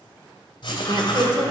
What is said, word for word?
Ternyata lucu nih.